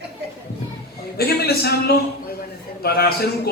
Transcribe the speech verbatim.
Déjenme les hablo para hacer un